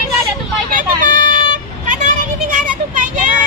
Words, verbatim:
Nggak ada tumpahnya, teman. Karena orang ini nggak ada tumpahnya.